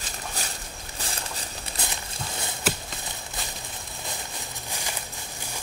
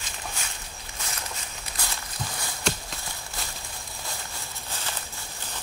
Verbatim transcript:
(no speech)